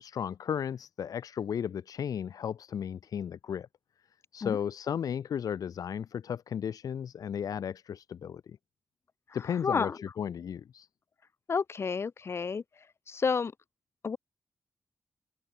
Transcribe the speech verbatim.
strong currents, the extra weight of the chain helps to maintain the grip. So Mm. some anchors are designed for tough conditions and they add extra stability. Depends on Huh. what you're going to use. Okay, okay. So